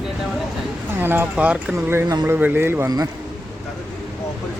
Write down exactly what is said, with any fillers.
അങ്ങനെ ആ പാർക്കിനുള്ളിൽ നമ്മൾ വെളിയിൽ വന്ന്